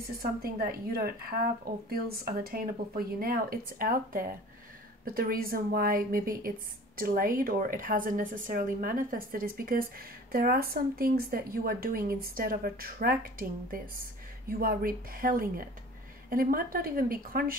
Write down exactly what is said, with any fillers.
this is something that you don't have or feels unattainable for you now, it's out there. But the reason why maybe it's delayed or it hasn't necessarily manifested is because there are some things that you are doing instead of attracting this. You are repelling it. And it might not even be conscious.